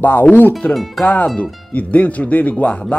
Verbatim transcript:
baú trancado e dentro dele guardado